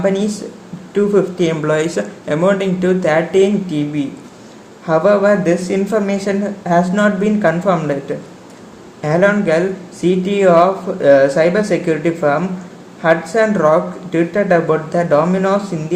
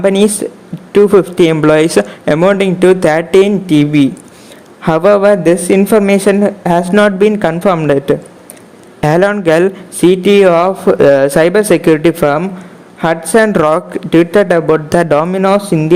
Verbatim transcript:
company's two hundred fifty employees amounting to thirteen T B. However, this information has not been confirmed yet. Alan Gell, C T O of uh, cybersecurity firm Hudson Rock, tweeted about the Domino's India